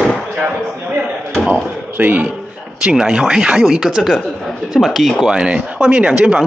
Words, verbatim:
哦，所以进来以后，哎，还有一个这个这么奇怪呢，外面两间房